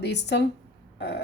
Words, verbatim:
the Eastern uh,